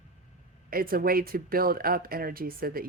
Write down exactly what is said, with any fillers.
it's a way to build up energy so that